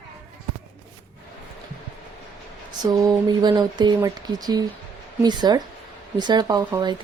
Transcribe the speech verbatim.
so मी बनवते मटकीची मिसळ मिसळ पाव हवा आहे